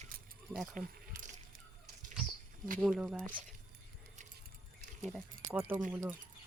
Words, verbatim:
দেখো মূলো গাছ, এ দেখো কত মূলো।